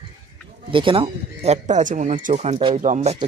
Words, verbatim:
দেখে নাও, একটা আছে মনে হচ্ছে ওখানটায়, ওই লম্বা একটা